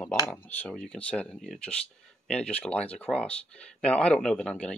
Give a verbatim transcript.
the bottom, so you can set and you just and it just glides across. Now I don't know that I'm going to